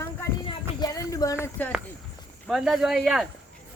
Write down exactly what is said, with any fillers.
કામ કરીને આપણી ગેરંટી બંધ જ છે બંધ જ હોય યાર